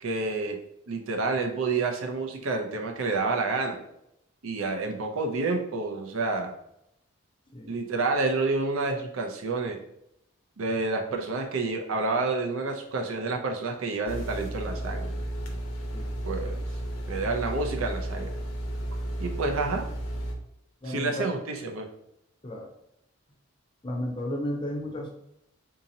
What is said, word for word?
que literal él podía hacer música del tema que le daba la gana. Y a- en poco tiempo, o sea, literal, él lo dijo en una de sus canciones, de las personas que lle- hablaba de una de sus canciones de las personas que llevan el talento en la sangre. Pues, le dan la música en la sangre. Y pues, ajá, si le hace Lamentable- justicia, pues. claro. Lamentablemente hay muchas